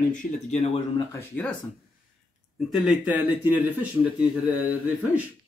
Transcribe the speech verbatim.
نمشي لا تجينا والو مناقشه راسا انت اللي اللي تيني الريفنش ولا تيني الريفنش